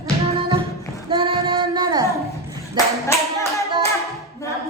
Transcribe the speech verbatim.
Da da da da da da da da da da da